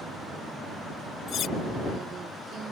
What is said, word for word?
(no speech)